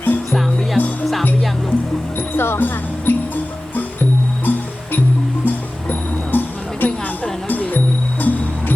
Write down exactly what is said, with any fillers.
สามหรือยังสามหรือยังลูกสองค่ะมันไม่ค่อยงามขนาดนั้นเลย